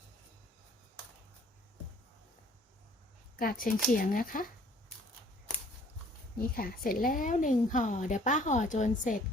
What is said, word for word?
กากเฉียงๆนะคะนี่ค่ะเสร็จแล้วหนึ่งห่อเดี๋ยวป้าห่อจนเสร็จ